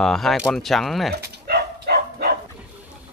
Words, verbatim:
À, hai con trắng này.